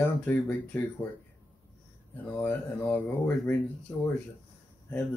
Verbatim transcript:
Down too big too quick. And I and I've always been always had